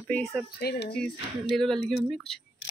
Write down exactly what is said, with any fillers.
पे ये सब चीज़ ले लो। ला ली मम्मी कुछ